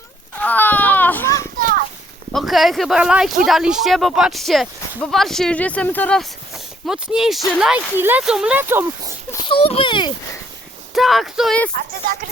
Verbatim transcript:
Okej, okay, chyba lajki daliście, bo patrzcie, bo patrzcie, już jestem coraz mocniejszy. Lajki lecą, lecą, suby! Tak, to jest...